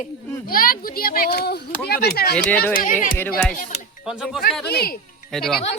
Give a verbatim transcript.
গুটিয়া পাই গুটিয়া পাইছে এইটো এইটো গাইস পঞ্চম পুৰস্কাৰ এইটো নি এইটো